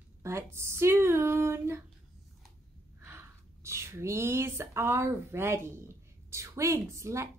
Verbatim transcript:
but soon. Trees are ready. Twigs let